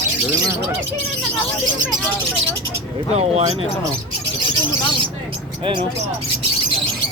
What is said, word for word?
Dali mo na. Ito, kuhain na ito, no? Ayun, no?